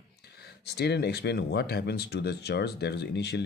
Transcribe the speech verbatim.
State and explain what happens to the church that was initially